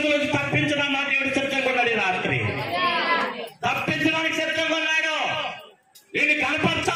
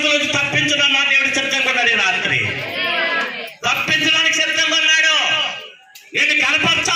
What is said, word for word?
తప్పించడం మా దేవుడు చిత్తం కొన్నాడు రాత్రి, తప్పించడానికి చిత్తం కొన్నాడు. నేను కనపరచ